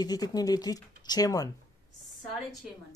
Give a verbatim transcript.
कितनी ली थी? छह मन, साढ़े छह मन।